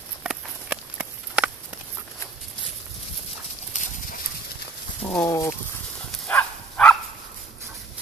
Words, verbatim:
Oh.